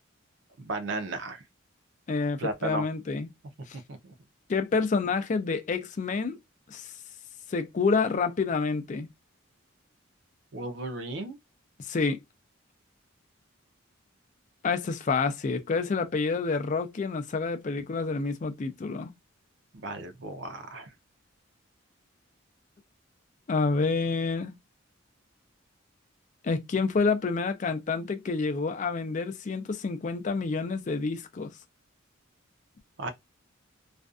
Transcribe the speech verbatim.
Banana. Eh, efectivamente. ¿Qué personaje de X-Men se cura rápidamente? ¿Wolverine? Sí. Ah, esto es fácil. ¿Cuál es el apellido de Rocky en la saga de películas del mismo título? Balboa. A ver. ¿Quién fue la primera cantante que llegó a vender ciento cincuenta millones de discos? Ah,